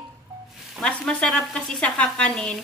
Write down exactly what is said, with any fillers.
Mas masarap kasi sa kakanin